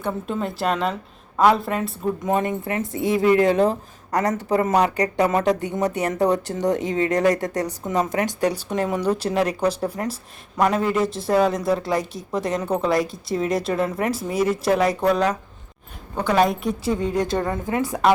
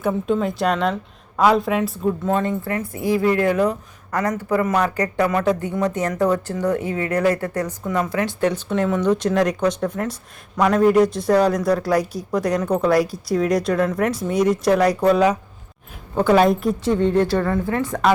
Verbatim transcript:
Welcome to my channel all friends. Good morning friends. ఈ వీడియోలో Anantapuram market టమాటా దిగుమతి ఎంత వచ్చిందో ఈ వీడియోలో అయితే తెలుసుకుందాం ఫ్రెండ్స్. తెలుసుకునే ముందు చిన్న రిక్వెస్ట్ ఫ్రెండ్స్, మన వీడియో చూసే వాళ్ళు ఇంతవరకు లైక్ ఇకపోతే కనుక ఒక లైక్ ఇచ్చి వీడియో చూడండి ఫ్రెండ్స్. మీరు ఇచ్చే లైక్ వల్ల ఒక లైక్ ఇచ్చి వీడియో చూడండి ఫ్రెండ్స్. ఆ